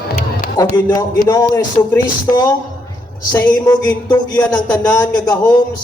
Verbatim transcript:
O Gino, Ginoong Jesu Kristo, sa imo gintugyan ang tanan nga gahom